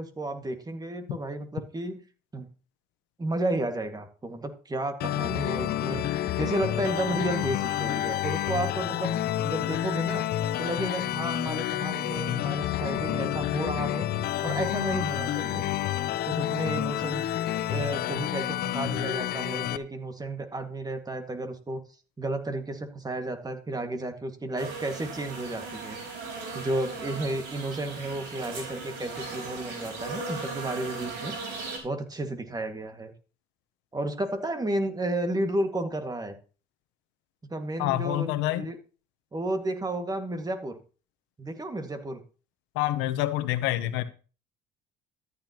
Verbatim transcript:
उसको आप देखेंगे तो भाई मतलब कि मजा ही आ जाएगा आपको। मतलब क्या कहानी है इसकी, जैसे लगता है एकदम रियल बेसिस स्टोरी है। तो उसको आप मतलब जब देखोगे ना तो लगेगा कि हाँ हमारे समाज में हमारे सोसाइटी में ऐसा हो रहा है और ऐसा नहीं होना चाहिए। तो उसमें इनोसेंट को भी कैसे फंसा दिया जाता है कि एक इनोसेंट आदमी रहता है तो अगर उसको गलत तरीके से फंसाया जाता है फिर आगे जाके उसकी लाइफ कैसे चेंज हो जाती है। जो इनोसेंट है वो फिर आगे चल के कैसे क्रिमिनल बन जाता है, इन सब के बारे में भी इसमें बहुत अच्छे से दिखाया गया है। और उसका पता है मेन लीड रोल कौन कर रहा है? उसका मेन हाँ जो कौन कर रहा है। lead- वो देखा होगा मिर्जापुर, देखे हो मिर्जापुर? हाँ मिर्जापुर देखा है देखा है।